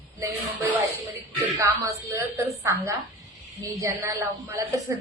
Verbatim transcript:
नवी मुंबई वाशीमध्ये कुठे काम असलं तर सांगा. मी ज्यांना लाव मला तर